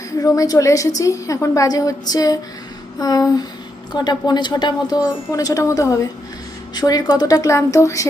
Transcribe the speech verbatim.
রুমে চলে এসেছি। এখন বাজে হচ্ছে কটা, পৌনে ছটা মতো পৌনে ছটা মতো হবে। শরীর কতটা ক্লান্ত